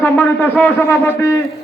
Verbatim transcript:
সম্মানিত সহসভাপতি